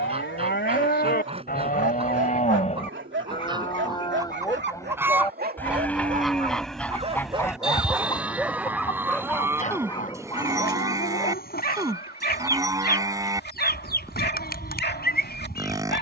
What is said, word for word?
(no speech)